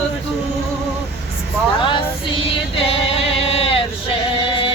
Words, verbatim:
Спаси